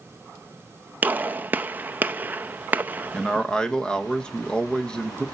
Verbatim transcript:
In our idle hours, we always input